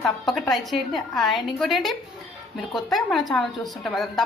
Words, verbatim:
తప్పక ట్రై చేయండి. అండ్ ఇంకోటి ఏంటి, మీరు కొత్తగా మన ఛానల్ చూస్తుంటే మాత్రం